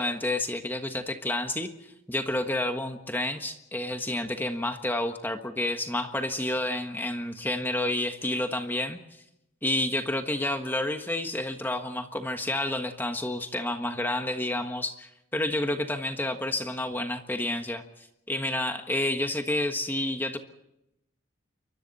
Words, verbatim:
Realmente decía que ya escuchaste Clancy, yo creo que el álbum Trench es el siguiente que más te va a gustar porque es más parecido en, en género y estilo también. Y yo creo que ya Blurryface es el trabajo más comercial, donde están sus temas más grandes, digamos, pero yo creo que también te va a parecer una buena experiencia. Y mira, eh, yo sé que si ya tú